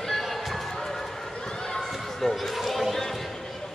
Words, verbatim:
Знову.